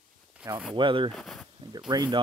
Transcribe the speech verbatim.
out in the weather and get rained on.